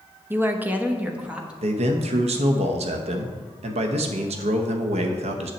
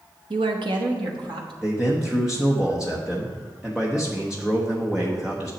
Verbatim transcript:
You are gathering your crops? They then threw snowballs at them, and by this means drove them away without